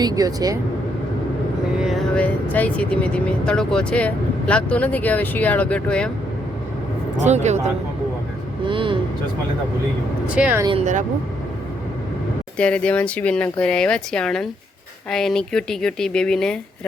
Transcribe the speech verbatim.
થઈ ગયો છે ને હવે જાય છે ધીમે ધીમે. તડકો છે, લાગતો નથી કે હવે શિયાળો બેઠો એમ. શું કેવું તમે? હમ ચશ્મા લેતા ભૂલી ગયો છે આની અંદર આપું. અત્યારે દેવાંશીબેનના ઘરે આવ્યા છીએ આણંદ. આ એની ક્યુટી ક્યુટી બેબીને